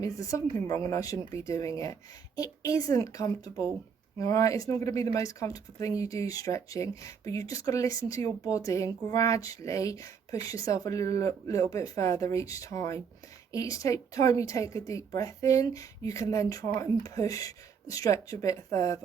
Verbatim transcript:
means there's something wrong and I shouldn't be doing it. It isn't comfortable, all right? It's not going to be the most comfortable thing you do stretching, but you've just got to listen to your body and gradually push yourself a little, little bit further each time. Each take, time you take a deep breath in, you can then try and push the stretch a bit further.